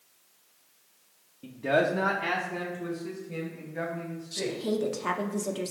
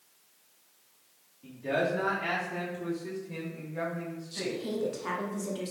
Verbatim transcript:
He does not ask them to assist him in governing the She state. hated having visitors